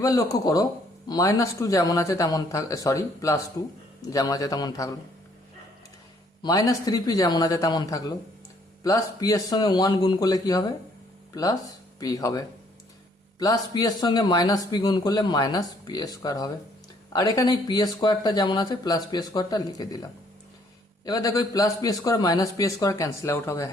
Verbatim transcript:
এবার লক্ষ্য করো মাইনাস টু যেমন আছে তেমন থাক সরি প্লাস টু যেমন আছে তেমন থাকলো, মাইনাস থ্রি পি যেমন আছে তেমন থাকলো, প্লাস পি এর সঙ্গে ওয়ান গুণ করলে কি হবে প্লাস পি হবে, প্লাস পি এর সঙ্গে মাইনাস পি গুণ করলে মাইনাস পি স্কোয়ার হবে। আর এখানে এই পি স্কোয়ারটা যেমন আছে প্লাস পি স্কোয়ারটা লিখে দিলাম। এবার দেখো এই plus P square minus P square cancel out হবে।